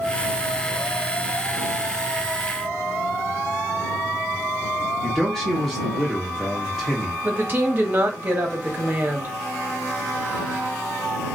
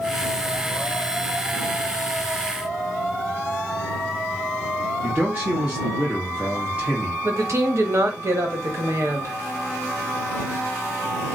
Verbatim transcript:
Eudoxia was the widow of Valentinian. But the team did not get up at the command.